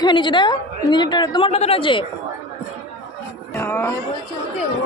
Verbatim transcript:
নিজে দাও নিজেরটা তোমারটা তো রাজে